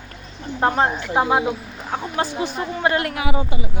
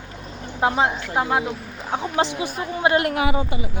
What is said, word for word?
Tama, tama dog. Ako mas gusto kong madaling araw talaga.